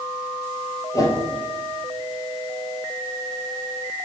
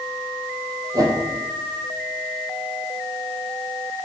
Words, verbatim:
(no speech)